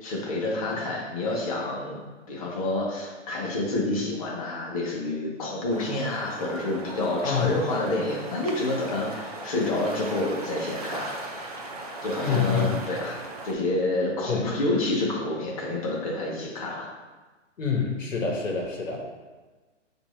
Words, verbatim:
是陪着他看。你要想，比方说看一些自己喜欢的啊，类似于恐怖片啊，或者是比较成人化的电影，那你只能等他睡着了之后再先看。就好像对啊，这些恐怖，尤其是恐怖片，肯定不能跟他一起看了。嗯，是的，是的，是的。